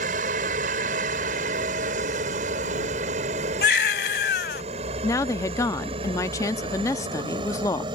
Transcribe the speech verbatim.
Now they had gone, and my chance of a nest study was lost.